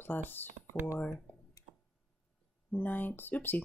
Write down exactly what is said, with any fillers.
plus four ninths, oopsie,